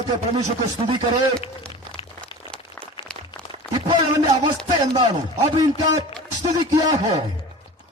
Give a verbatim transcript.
പ്രതീക്ഷയ്ക്ക് സ്തുതിക്കരെ ഇപ്പോൾ അവന്റെ അവസ്ഥ എന്താണ്? अब इनका स्तुति किया है